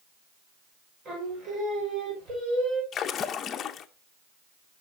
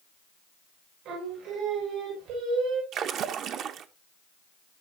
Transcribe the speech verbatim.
I'm good.